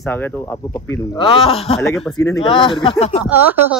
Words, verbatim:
आ गया तो आपको पप्पी दूंगा, हालांकि पसीने निकल रहे हैं फिर भी।